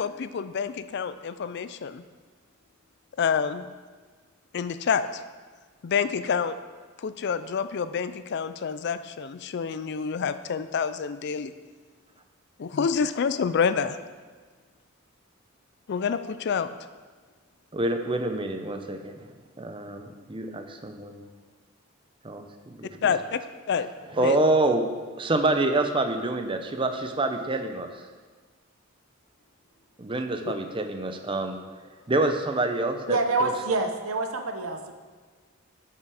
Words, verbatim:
for people's bank account information um, in the chat. Bank account, put your, drop your bank account transaction showing you you have ten thousand daily. Who's this person, Brenda? We're gonna put you out. Wait, a, wait a minute, one second. Um, you asked someone else. The chat, check the chat. Oh, somebody else probably doing that. She, she's probably telling us. Brenda's probably telling us. Um, there was somebody else. That yeah, there was. Yes, there was somebody else.